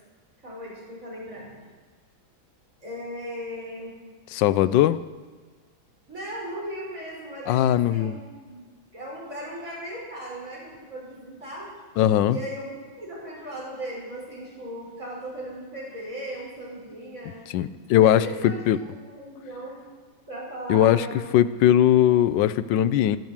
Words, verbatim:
Calma aí, deixa eu tentar lembrar. É... Salvador? Não, no Rio mesmo, mas é tipo Ah, no assim, Rio. um... É um, era um lugar meio caro, né? Que eu fui pra visitar. E aí Aham, eu nunca fiz a feijoada deles, assim, tipo, ficava tocando M P B, um sambinha. sim. Eu acho que Aí foi chamei pelo. muita atenção pra Eu falar, acho que foi pelo. Eu acho que foi pelo ambiente.